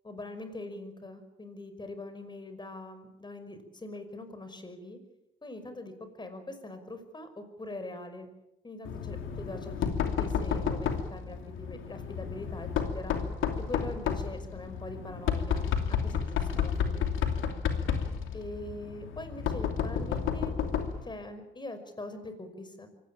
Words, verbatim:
o banalmente i link, quindi ti arriva un'email da da un indirizzo email che non conoscevi, poi ogni tanto dico: "Okay, ma questa è una truffa oppure è reale?" Quindi ogni tanto cer chiedo a ChatGPT se può verificarmi l'affidi l'affidabilità, eccetera, e quello invece secondo me è un po' di paranoia, anche se giusta alla fine. E poi invece banalmente, cioè io accettavo sempre i cookies.